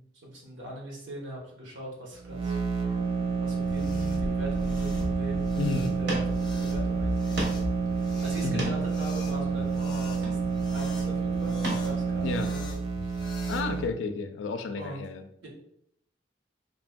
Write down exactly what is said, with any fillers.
so ein bisschen in der Anime-Szene, habe so geschaut, was was so geht, die Wertung von wem, mhm. der Wertung. Als ich es gestartet habe, war so dann eins verfügbar. Ja. Ah, okay, okay, okay. Also auch schon länger her.